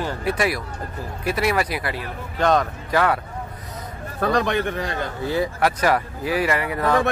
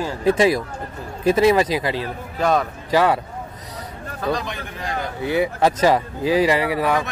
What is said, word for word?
इत्थे ही हो। कितनी मछलियाँ खड़ी हैं? चार। चार संदर भाई इधर रहेगा ये। अच्छा यही रहेंगे जनाब।